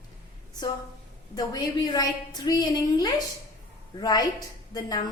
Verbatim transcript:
So the way we write three in English, write the number